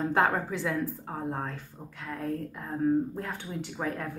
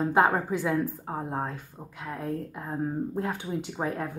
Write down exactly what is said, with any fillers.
And that represents our life, okay? Um, we have to integrate everything.